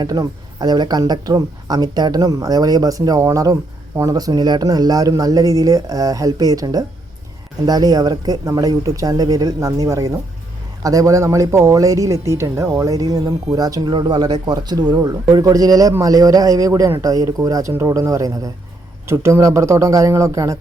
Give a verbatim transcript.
ഏട്ടനും അതേപോലെ കണ്ടക്ടറും അമിതേട്ടനും അതേപോലെ ഈ ബസ്സിൻ്റെ ഓണറും ഓണർ സുനിലേട്ടനും എല്ലാവരും നല്ല രീതിയിൽ ഹെൽപ്പ് ചെയ്തിട്ടുണ്ട്. എന്തായാലും അവർക്ക് നമ്മുടെ യൂട്യൂബ് ചാനലിൻ്റെ പേരിൽ നന്ദി പറയുന്നു. അതേപോലെ നമ്മളിപ്പോൾ ഓളേരിയിൽ എത്തിയിട്ടുണ്ട്. ഓളേരിയിൽ നിന്നും കൂരാച്ചുണ്ട് റോഡ് വളരെ കുറച്ച് ദൂരമേ ഉള്ളൂ. കോഴിക്കോട് ജില്ലയിലെ മലയോര ഹൈവേ കൂടിയാണ് കേട്ടോ ഈ ഒരു കൂരാച്ചുണ്ട് റോഡ് എന്ന് പറയുന്നത്. ചുറ്റും റബ്ബർ തോട്ടം കാര്യങ്ങളൊക്കെയാണ്.